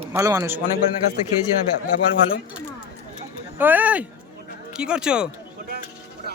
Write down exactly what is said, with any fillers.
ভালো মানুষ, অনেকবার এনার কাছ থেকে খেয়েছি, না ব্যবহার ভালো। ওই কি করছো?